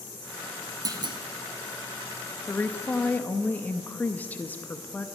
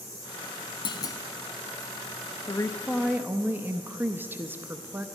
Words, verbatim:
The reply only increased his perplexity.